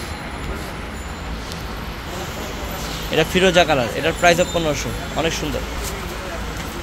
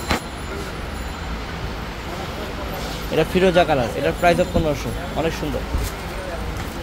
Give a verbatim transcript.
এটা ফিরোজা কালার, এটার প্রাইস পনেরোশো, অনেক সুন্দর।